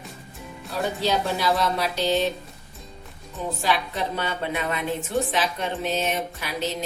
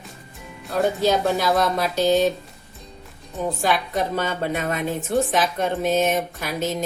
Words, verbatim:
અડદિયા બનાવવા માટે હું સાકરમાં બનાવવાની છું. સાકર મેં ખાંડીને